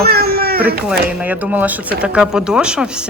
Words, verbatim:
приклеєна. Я думала, що це така подошва вся.